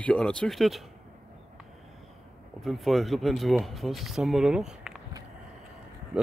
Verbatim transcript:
Hier einer züchtet. Auf jeden Fall, ich glaube, sogar, was haben wir da noch?